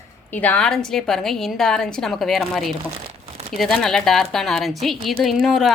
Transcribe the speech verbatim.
இது ஆரஞ்சுலேயே பாருங்கள், இந்த ஆரஞ்சு நமக்கு வேறு மாதிரி இருக்கும். இதுதான் நல்லா டார்க்கான ஆரஞ்சு. இது இன்னொரு